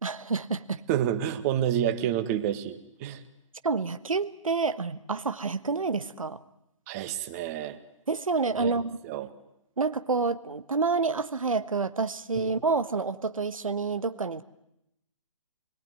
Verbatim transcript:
同じ野球の繰り返し。しかも野球って、あれ、朝早くないですか？早いっすね。ですよね。あの、早いんですよ。なんかこう、たまに朝早く私うん。もその夫と一緒にどっかに